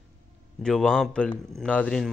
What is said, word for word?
जो वहाँ पर नाज़रीन